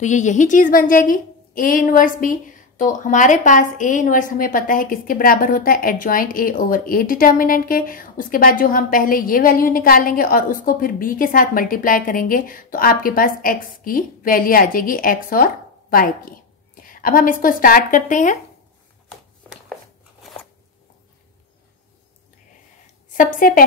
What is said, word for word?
तो ये यही चीज बन जाएगी ए इनवर्स बी। तो हमारे पास ए इनवर्स हमें पता है किसके बराबर होता है, adjoint A over A determinant के। उसके बाद जो हम पहले ये वैल्यू निकालेंगे और उसको फिर बी के साथ मल्टीप्लाई करेंगे तो आपके पास एक्स की वैल्यू आ जाएगी, एक्स और वाई की। अब हम इसको स्टार्ट करते हैं। सबसे पहले